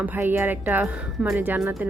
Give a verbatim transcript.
ভাইয়ার একটা মানে জান্নাতের